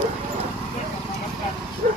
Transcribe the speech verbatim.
(no speech)